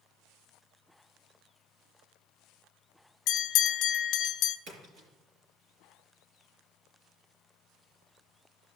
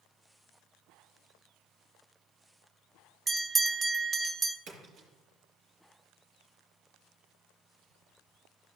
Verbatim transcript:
(no speech)